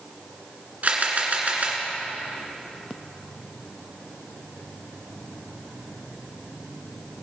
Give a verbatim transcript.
(no speech)